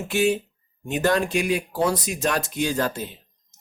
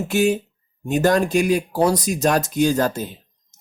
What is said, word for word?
के निदान के लिए कौन सी जांच किए जाते हैं?